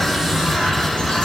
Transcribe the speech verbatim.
(no speech)